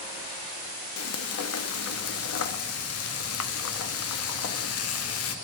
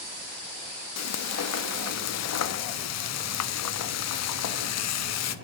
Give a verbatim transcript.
(no speech)